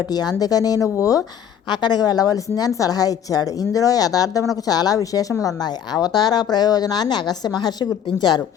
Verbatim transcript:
అందుకని నువ్వు అక్కడికి వెళ్ళవలసింది అని సలహా ఇచ్చాడు. ఇందులో యథార్థమునకు చాలా విశేషములు ఉన్నాయి. అవతార ప్రయోజనాన్ని అగస్త్య మహర్షి గుర్తించారు.